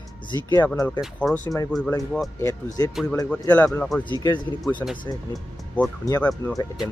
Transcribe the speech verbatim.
GK আপোনালোকে খৰচি মাৰি পঢ়িব লাগিব, এ টু জেড পঢ়িব লাগিব, তেতিয়াহ'লে আপোনালোকৰ জিকেৰ যিখিনি কুৱেশ্যন আছে সেইখিনি বৰ ধুনীয়াকৈ আপোনালোকে এটেম্প